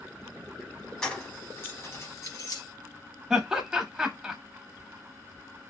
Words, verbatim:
(no speech)